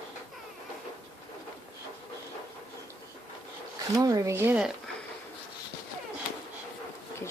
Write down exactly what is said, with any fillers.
Come on, Ruby, get it. Good